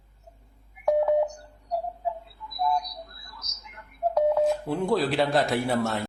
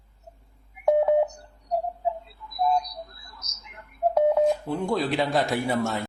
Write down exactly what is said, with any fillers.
Ngo yogera nga atayina maanyi.